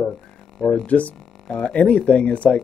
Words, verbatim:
or, or just uh, anything. It's like